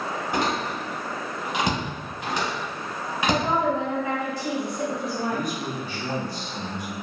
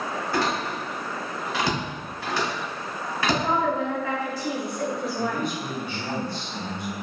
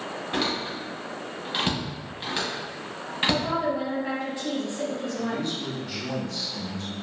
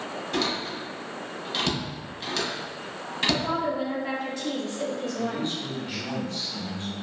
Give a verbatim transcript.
My father went up after tea to sit with his wife. These were the joints, Lorenzo.